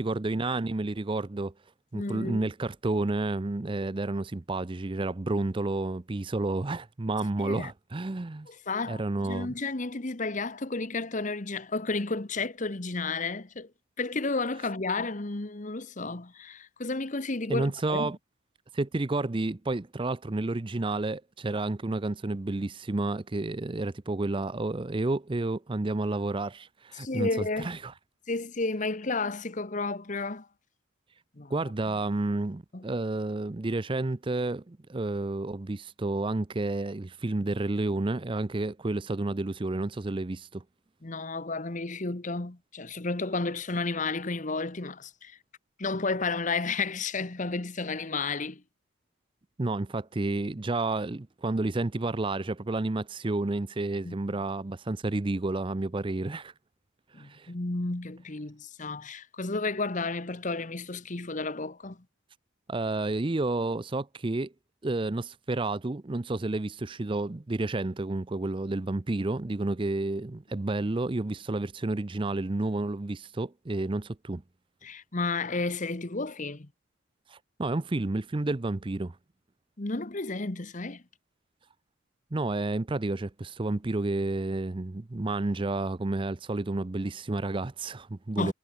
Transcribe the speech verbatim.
ricordo i nani, me li ricordo in quel- Mm. nel cartone mm, ed erano simpatici, c'era Brontolo, Pisolo, Sì. Mammolo, Infatti, cioè, non erano... c'era niente di sbagliato con il cartone originale o con il concetto originale. Cioè, perché dovevano cambiare? Non, non lo so. Cosa mi consigli di E non guardare? so se ti ricordi, poi tra l'altro nell'originale c'era anche una canzone bellissima che era tipo quella oh, E oh, e oh, andiamo a lavorare. Sì, Non so se te la ricordi. sì, sì, ma il classico proprio. Guarda, mh, eh, di recente eh, ho visto anche il film del Re Leone e anche quello è stata una delusione, non so se l'hai visto. No, guarda, mi rifiuto. Cioè, soprattutto quando ci sono animali coinvolti, ma s- non puoi fare un live action quando ci sono animali. No, infatti già quando li senti parlare, cioè proprio l'animazione in sé sembra abbastanza ridicola a mio parere. Mm, che pizza. Cosa dovrei guardarmi per togliermi sto schifo dalla bocca? Eh, io so che eh, Nosferatu, non so se l'hai visto, è uscito di recente comunque, quello del vampiro, dicono che è bello, io ho visto la versione originale, il nuovo non l'ho visto e non so tu. Ma è serie T V o film? No, è un film, il film del vampiro. Non ho presente, sai? No, è- in pratica c'è questo vampiro che mangia come al solito una bellissima ragazza, vuole